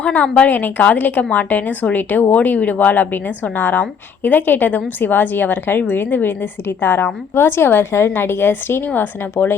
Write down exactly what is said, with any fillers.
மோகனாம்பாள் என்னை காதலிக்க மாட்டேன்னு சொல்லிட்டு ஓடி விடுவாள் அப்படின்னு சொன்னாராம். இதை கேட்டதும் சிவாஜி அவர்கள் விழுந்து விழுந்து சிரித்தாராம். சிவாஜி அவர்கள் நடிகர் ஸ்ரீனிவாசனை போல